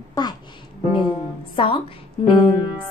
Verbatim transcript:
ไปหนึ่งสองหนึ่ง